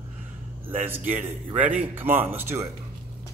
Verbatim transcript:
Let's get it. You ready? Come on, let's do it.